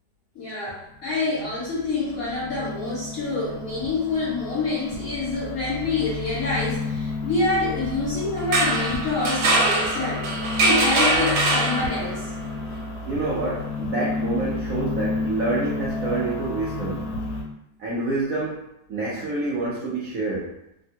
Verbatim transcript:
Yeah, I also think one of the most uh, meaningful moments is when we realize we are using our mentor's wisdom to help someone else. You know what? That moment shows that learning has turned into wisdom, and wisdom naturally wants to be shared.